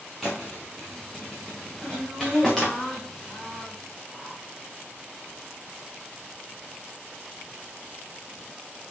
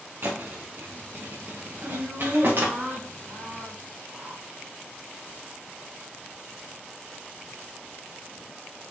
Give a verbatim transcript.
(no speech)